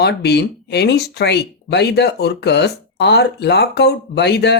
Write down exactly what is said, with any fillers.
not been any strike by the workers or lockout by the